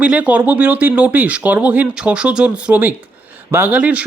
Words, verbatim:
মিলে কর্মবিরতির নোটিশ, কর্মহীন ছশো জন শ্রমিক। বাঙালির